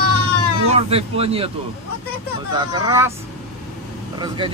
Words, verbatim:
Гордый в планету. Вот, это вот так, да. Раз. Разгоняем.